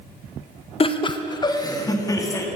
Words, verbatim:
(no speech)